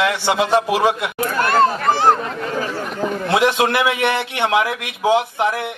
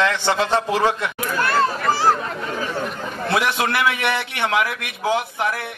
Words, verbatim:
सफलतापूर्वक। मुझे सुनने में यह है कि हमारे बीच बहुत सारे